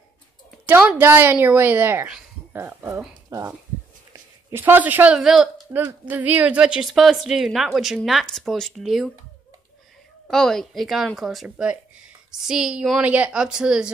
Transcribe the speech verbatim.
Don't die on your way there. Uh-oh. Um, you're supposed to show the, the the viewers what you're supposed to do, not what you're not supposed to do. Oh, it, it got him closer. But see, you want to get up to the